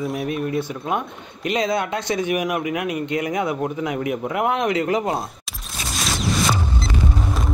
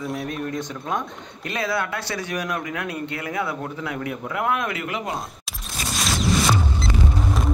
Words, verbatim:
Maybe videos இருக்கலாம். இல்லை ஏதாவது அட்டாக் ஸ்ட்ராட்டஜி வேணும் அப்படின்னா நீங்கள் கேளுங்க, அதை பொறுத்து நான் வீடியோ போடுறேன். வாங்க வீடியோக்குள்ளே போகலாம்.